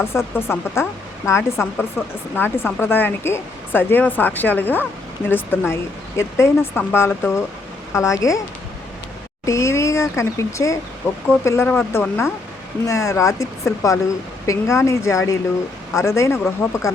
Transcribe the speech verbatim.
వారసత్వ సంపద నాటి సంప్ర నాటి సంప్రదాయానికి సజీవ సాక్ష్యాలుగా నిలుస్తున్నాయి. ఎత్తైన స్తంభాలతో అలాగే టీవీగా కనిపించే ఒక్కో పిల్లర వద్ద ఉన్న రాతి శిల్పాలు, పింగాణీ జాడీలు, అరుదైన గృహోపకరణ